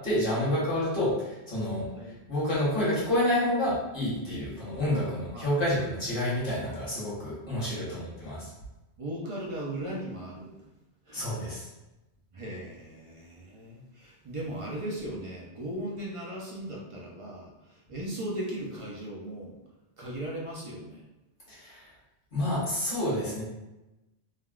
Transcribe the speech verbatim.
でジャンルが変わるとそのボーカルの声が聞こえない方がいいっていうこの音楽の評価軸の違いみたいなのがすごく面白いと思ってます。ボーカルが裏に回る。そうです。へえ。でもあれですよね、合音で鳴らすんだったらば演奏できる会場も限られますよね。まあそうですね。